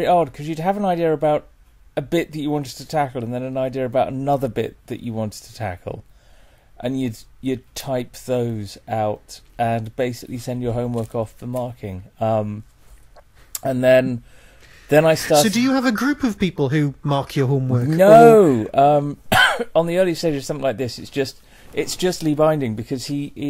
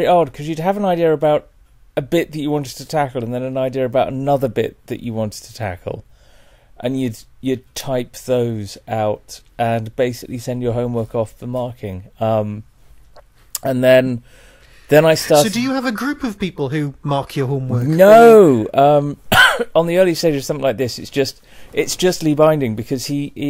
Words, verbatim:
odd, because you'd have an idea about a bit that you wanted to tackle and then an idea about another bit that you wanted to tackle, and you'd you'd type those out and basically send your homework off for marking. Um, and then then I started... So do you have a group of people who mark your homework? No! Um, on the early stage of something like this, it's just it's just Lee Binding, because he... he